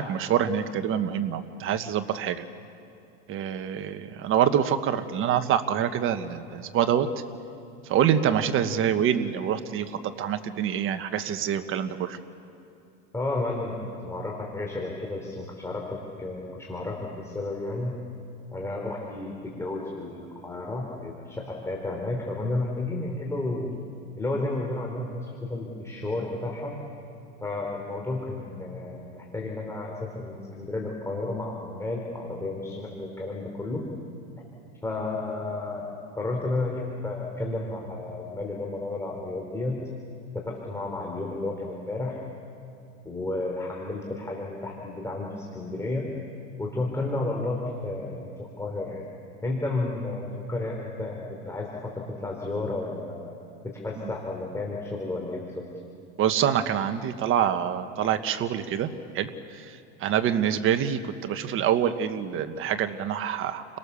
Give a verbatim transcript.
مشوار هناك تقريبا مهم او كنت عايز تظبط حاجه. آه، انا برضه بفكر ان انا اطلع القاهره كده ال- الاسبوع دوت. فقول لي انت مشيتها ازاي وايه اللي ورحت ليه وخططت عملت الدنيا ايه، يعني حجزت ازاي والكلام ده كله. اه يا معلم، كنت معرفك حاجة شبه كده بس ما كنتش عرفتك ما كنتش معرفك بالسبب يعني. أنا أختي بتتجوز في القاهرة في الشقة بتاعتها هناك، فكنا محتاجين ننقله اللي هو زي ما بيقولوا عندنا في مصر كده الشوار بتاعها. فالموضوع كان آه، محتاج إن أنا أسافر من اسكندرية للقاهرة مع عمال عربية نص نقل والكلام ده كله. فقررت إن أنا أجيب أتكلم مع عمال اللي هم بيعملوا العربيات ديت. اتفقت معاهم على اليوم اللي هو كان امبارح، وحملت الحاجة من تحت البيت عندي في اسكندرية، وتوكلنا على الله في في القاهرة. أنت مفكر يعني أنت أنت عايز تخطط تطلع زيارة ولا تتفسح ولا تعمل شغل ولا إيه بالظبط؟ بص انا كان عندي طلعه طلعت شغل كده حلو. انا بالنسبه لي كنت بشوف الاول ايه ال- الحاجه اللي انا